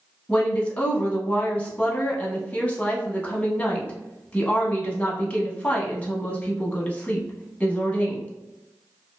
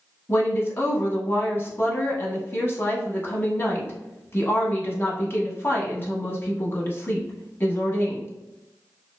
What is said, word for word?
When it is over the wires sputter and the fierce life of the coming night, the army does not begin to fight until most people go to sleep, is ordained.